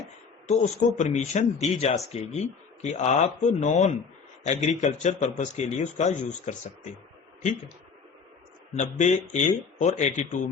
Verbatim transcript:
तो उसको परमिशन दी जा सकेगी कि आप नॉन एग्रीकल्चर पर्पस के लिए उसका यूज कर सकते हो। ठीक है, नब्बे ए और बयासी